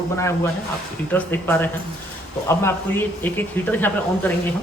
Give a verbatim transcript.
बनाया हुआ है, आप हीटर्स देख पा रहे हैं। तो अब मैं आपको ये एक एक हीटर यहाँ पे ऑन करेंगे हम,